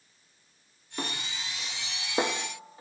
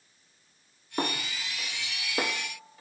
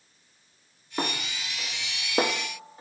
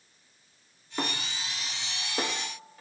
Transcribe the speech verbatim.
(no speech)